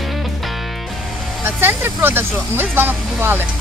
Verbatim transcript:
На центрі продажу ми з вами побували.